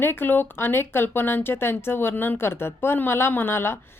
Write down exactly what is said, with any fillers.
अनेक लोक अनेक कल्पनांचे त्यांचं वर्णन करतात, पण मला मनाला